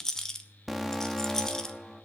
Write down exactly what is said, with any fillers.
(no speech)